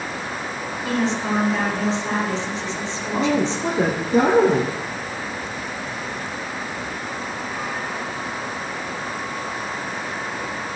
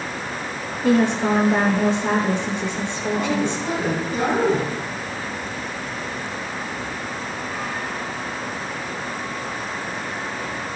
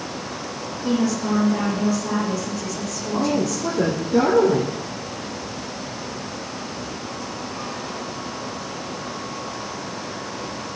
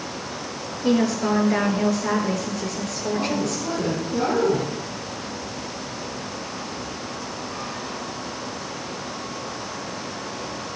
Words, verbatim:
He has gone downhill sadly since his misfortunes. Oh, what a darling!